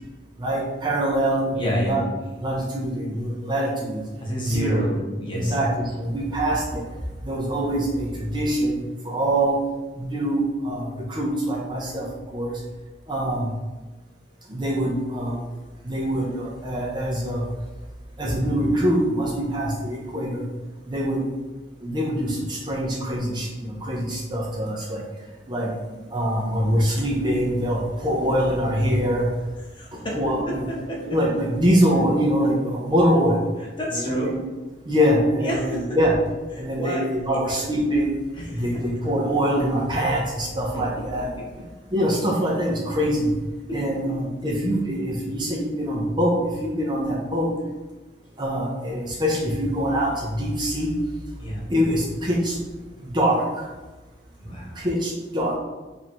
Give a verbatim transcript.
like parallel, yeah, yeah. longitude and latitudes. As in zero, yes. Exactly. When we passed it, there was always a tradition for all new uh, recruits, like myself, of course. Um, they would, uh, they would, uh, as a as a new recruit, once we passed the equator, they would they would do some strange, crazy, you know, crazy stuff to us, like like um, when we're sleeping, they'll pour oil in our hair. Or, like, like diesel oil, you know, like uh, motor oil. That's true. Yeah, and, yeah. And, yeah. And then they, while we're sleeping, they, they pour oil in our pants and stuff like that. You know, stuff like that is crazy. And um, if you if you say you've been on a boat, if you've been on that boat, uh, and especially if you're going out to deep sea, yeah. It was pitch dark. Wow. Pitch dark.